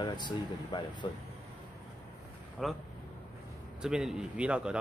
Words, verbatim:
大概吃一个礼拜的份。好了，这边的 vlog 到。